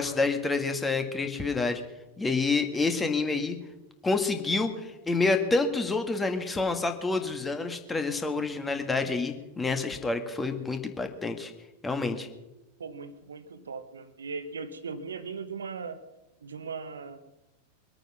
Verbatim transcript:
capacidade de trazer essa criatividade. E aí, esse anime aí conseguiu, em meio a tantos outros animes que são lançados todos os anos, trazer essa originalidade aí nessa história que foi muito impactante, realmente. Pô, muito, muito top, meu. E eu, eu vinha vindo de uma, de uma